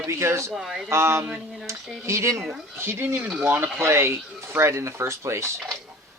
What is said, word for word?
because why? um no money in our he didn't account? he didn't even want to play Fred in the first place.